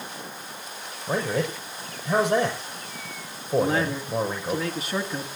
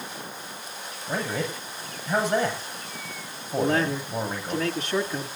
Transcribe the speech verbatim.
Wait a minute. How's that? Four ladder. More wrinkle. To make a shortcut.